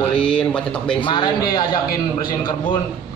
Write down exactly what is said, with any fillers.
Kulin buat nyetok bensin. Kemarin diajakin bersihin kebun,